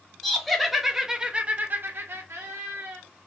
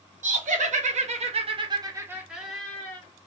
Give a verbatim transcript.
(no speech)